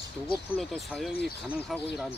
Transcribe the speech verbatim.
도고 플로도 사용이 가능하고 이런